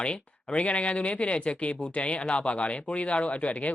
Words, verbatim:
အမေရိကန်နိုင်ငံသူလေးဖြစ်တဲ့ Jackie Boutin ရဲ့အလှပကလည်းပရိုဒီသားတို့အတွက်တကယ်